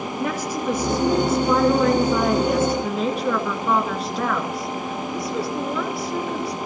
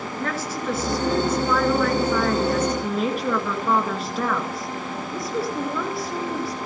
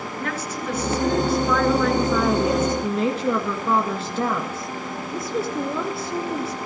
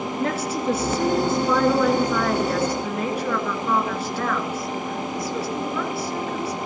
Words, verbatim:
Next to the suicidal anxiety as to the nature of her father's doubts, this was the one circumstance